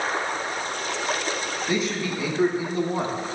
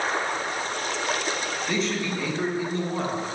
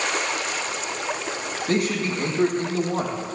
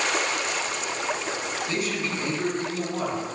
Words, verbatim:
They should be anchored in the water.